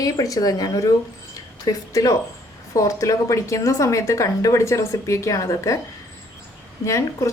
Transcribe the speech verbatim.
പഠിച്ചത് ഞാനൊരു ഫിഫ്ത്തിലോ ഫോർത്തിലോ ഒക്കെ പഠിക്കുന്ന സമയത്ത് കണ്ടുപഠിച്ച റെസിപ്പിയൊക്കെയാണ് ഇതൊക്കെ. ഞാൻ കുറച്ച്